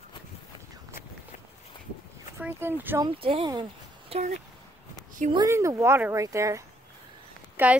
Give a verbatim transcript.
Freaking jumped in. Turn. He went in the water right there. Guys.